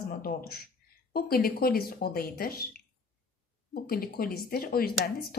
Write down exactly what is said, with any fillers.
plazmada olur. Bu glikoliz olayıdır. Bu glikolizdir. O yüzden de